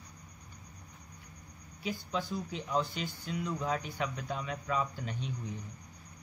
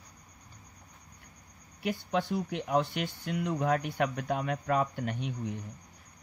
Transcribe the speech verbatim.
किस पशु के अवशेष सिंधु घाटी सभ्यता में प्राप्त नहीं हुए हैं?